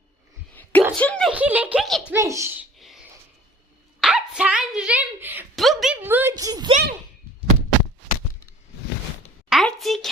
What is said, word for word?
Götündeki leke gitmiş. Ah Tanrım, bu bir mucize. Artık